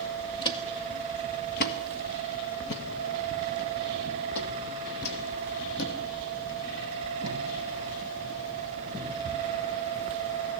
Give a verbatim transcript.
(no speech)